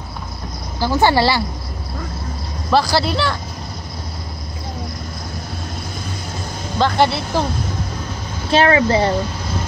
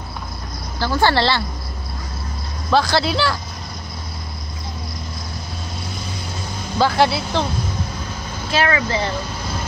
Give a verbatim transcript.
Nakung sana lang. Baka din na. Baka dito. Carabel.